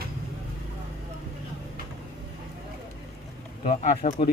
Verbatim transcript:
তো আশা করি